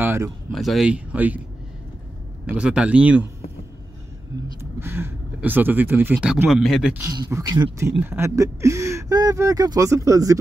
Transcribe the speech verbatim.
caro. Mas olha aí, olha aí. O negócio tá lindo. Eu só tô tentando inventar alguma merda aqui, porque não tem nada é, que eu possa fazer